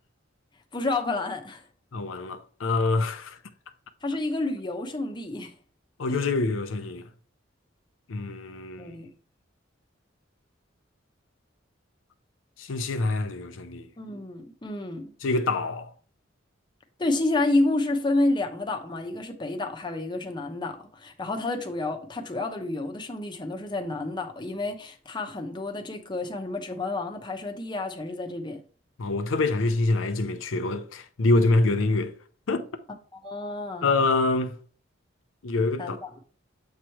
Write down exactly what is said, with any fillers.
不是奥克兰，啊，完了，嗯、它是一个旅游胜地。哦，又是一个旅游胜地，嗯，嗯新西兰旅游胜地嗯嗯，是一个岛，对，新西兰一共是分为两个岛嘛，一个是北岛，还有一个是南岛。然后它的主要，它主要的旅游的胜地全都是在南岛，因为它很多的这个像什么《指环王》的拍摄地呀、全是在这边。哦，我特别想去新西兰，一直没去，我离我这边有点远。啊，嗯，有一个岛，南岛。